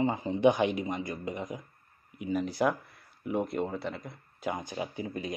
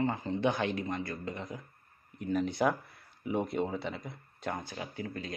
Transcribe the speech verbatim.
හොඳ highly මාන් job එකක ඉන්න නිසා ලෝකේ ඕන තැනක chance එකක් තියෙන පිළිගන්න.